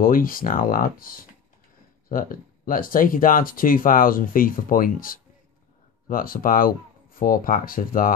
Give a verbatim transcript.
Voice now, lads. So that, let's take it down to two thousand FIFA points. So that's about four packs of that.